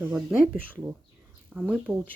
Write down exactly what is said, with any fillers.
в одне пішло, а ми, виходить,